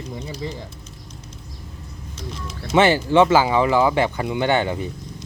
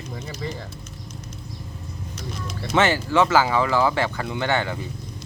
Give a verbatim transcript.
เหมือนกันเป๊ะอ่ะไม่รอบหลังเอาล้อแบบคันนู้นไม่ได้เหรอพี่